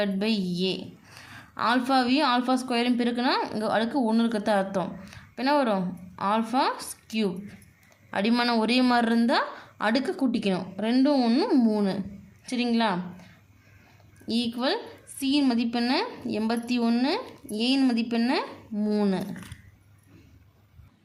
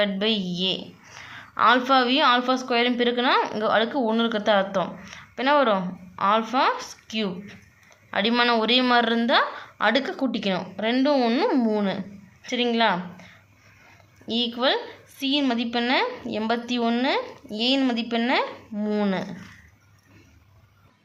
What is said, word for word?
Divide by A. ஆல்ஃபாவையும் alpha ஸ்கொயரையும் பிறகுனா இங்கே அதுக்கு ஒன்று இருக்கிறத அர்த்தம். இப்போ என்ன வரும்? Alpha cube. அடிமானம் ஒரே மாதிரி இருந்தால் அடுக்கு கூட்டிக்கணும். ரெண்டும் ஒன்று மூணு. சரிங்களா? ஈக்குவல் சியின் மதிப்பெண்ண எண்பத்தி ஒன்று, ஏயின் மதிப்பெண்ண மூணு.